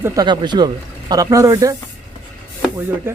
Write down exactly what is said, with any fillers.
টাকা বেশি পাবে। আর আপনার ওইটা ওই যে ওইটা